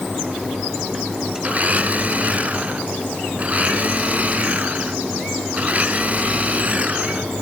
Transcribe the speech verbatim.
(no speech)